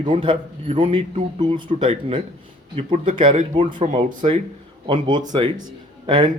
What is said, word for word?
You don't have, you don't need two tools to tighten it. You put the carriage bolt from outside on both sides, and